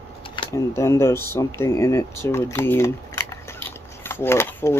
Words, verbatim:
And then there's something in it to redeem for full